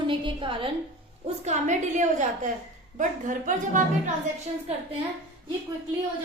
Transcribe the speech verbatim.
होने के कारण उस काम में डिले हो जाता है। बट घर पर जब आप ये ट्रांजेक्शन्स करते हैं ये क्विकली हो